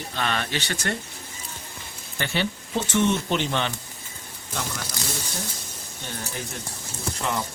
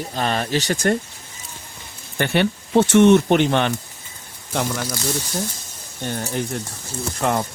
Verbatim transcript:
এসেছে। দেখেন প্রচুর পরিমাণ কামরাঙা বেড়েছে, এই যে সব